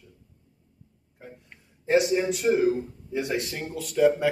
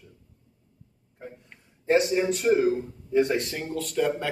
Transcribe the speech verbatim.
Okay? S N two is a single step mechanism.